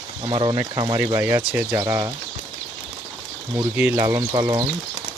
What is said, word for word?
আমার অনেক খামারি ভাই আছে যারা মুরগি লালন পালন